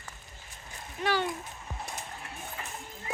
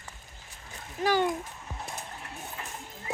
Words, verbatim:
No.